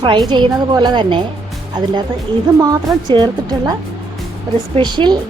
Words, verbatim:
fry ചെയ്യുന്നത് പോലെ തന്നെ അതിൻ്റെ അകത്ത് ഇത് മാത്രം ചേർത്തിട്ടുള്ള ഒരു സ്പെഷ്യൽ